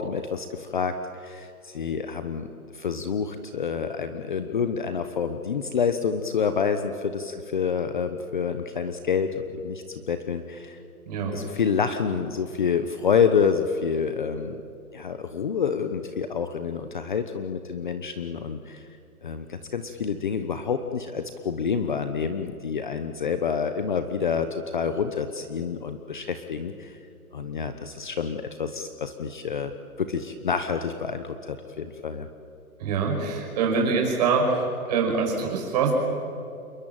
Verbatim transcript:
um etwas gefragt. Sie haben versucht, äh, ein in irgendeiner Form Dienstleistung zu erweisen für das für, ähm für 'n kleines Geld und nicht zu betteln. Ja. So viel Lachen, so viel Freude, so viel, ähm, ja, Ruhe irgendwie auch in den Unterhaltungen mit den Menschen und, ähm, ganz, ganz viele Dinge überhaupt nicht als Problem wahrnehmen, die einen selber immer wieder total runterziehen und beschäftigen. Und ja, das ist schon etwas, was mich, äh, wirklich nachhaltig beeindruckt hat auf jeden Fall, ja. Ja, ähm, wenn du jetzt da, ähm, als Tourist warst